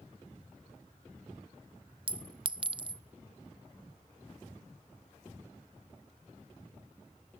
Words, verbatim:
(no speech)